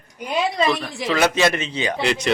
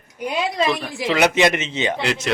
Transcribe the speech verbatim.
ചുള്ളത്തിയായിട്ടിരിക്കുക.